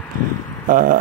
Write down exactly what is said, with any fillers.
uh,